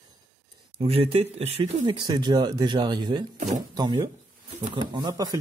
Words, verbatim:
Donc j'étais, je suis étonné que c'est déjà, déjà arrivé. Bon, tant mieux. Donc on n'a pas fait le